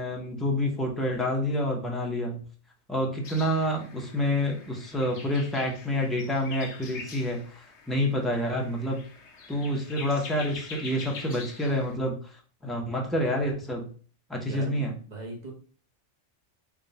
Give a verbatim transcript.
अम, जो भी फ़ोटो है डाल दिया और बना लिया। और कितना उसमें उस पूरे फैक्ट में या डेटा में एक्यूरेसी है, नहीं पता यार। मतलब तू इसलिए थोड़ा-सा यार इस ये सब से बच के रहे, मतलब अ, मत कर यार ये सब, अच्छी चीज़ नहीं है। भाई तो